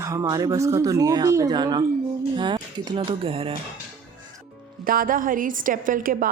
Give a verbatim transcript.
हमारे बस का तो नहीं है यहाँ पे जाना है, कितना तो गहरा है। दादा हरीश स्टेपवेल के बाद